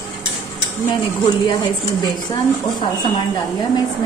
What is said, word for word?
मैंने घोल लिया है इसमें बेसन और सारा सामान डाल लिया मैं इसमें।